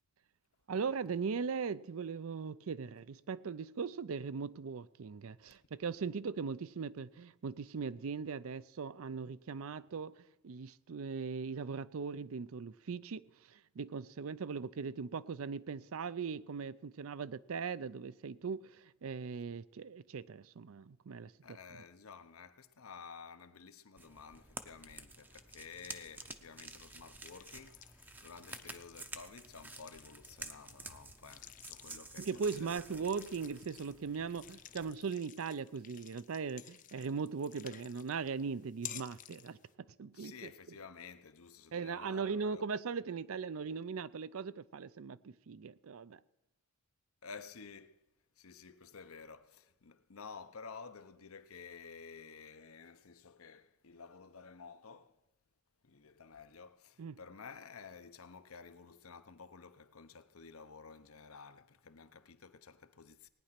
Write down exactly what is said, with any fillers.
Allora Daniele, ti volevo chiedere rispetto al discorso del remote working, perché ho sentito che moltissime, per- moltissime aziende adesso hanno richiamato gli stu- eh, i lavoratori dentro gli uffici, di conseguenza volevo chiederti un po' cosa ne pensavi, come funzionava da te, da dove sei tu, eh, ecce- eccetera, insomma, com'è la situazione. Eh, John, eh, questa è una bellissima domanda effettivamente, perché effettivamente lo smart working durante il periodo del Covid ci ha un po' rivoluzionato, no? Poi anche tutto quello che è Perché poi smart considerato. working, nel senso lo chiamiamo, chiamano solo in Italia così, in realtà è, è remote working perché non ha niente di smart, in realtà Sì, semplicemente. effettivamente, giusto se Eh, no, vogliamo hanno andare rino- come proprio. al solito in Italia hanno rinominato le cose per farle sembrare più fighe, però vabbè. Eh sì, sì, sì, questo è vero. N- No, però devo dire che nel senso che il lavoro da remoto, quindi detta meglio, Mm. per me eh, diciamo che ha rivoluzionato un po' quello che è il concetto di lavoro in generale, perché abbiamo capito che certe posizioni